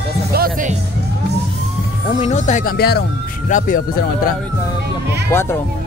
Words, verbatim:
doce. Un minuto se cambiaron. Rápido pusieron el traje. Cuatro.